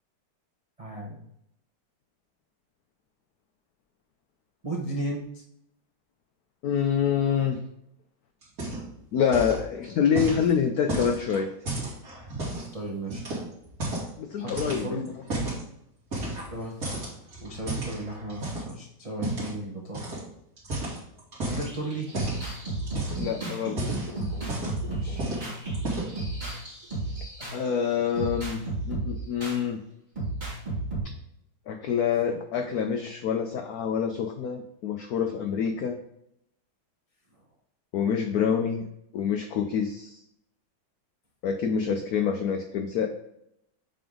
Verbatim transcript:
はい。مدهن. مم. لا، خليني خلي الهنتات كمان شويه. طيب ماشي. بس انت حط في قريب يعني. الفرن. تمام. وسوي كل اللحمة عشان تسوي البطاطا. مش تقول لي؟ لا تمام. أم... م- م- أكلة أكلة مش ولا ساقعة ولا سخنة، ومشهورة في أمريكا، ومش براوني ومش كوكيز، وأكيد مش آيس كريم عشان آيس كريم ساقع.